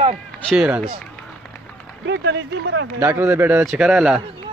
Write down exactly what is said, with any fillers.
छह run doctor दे बेटा चक्कर आला